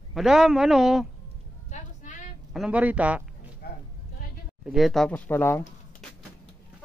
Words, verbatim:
Madam, ano? Tapos na. Anong barita? Sige, tapos pa lang.